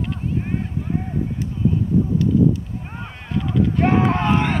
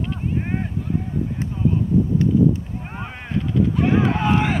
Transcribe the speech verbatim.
Yeah!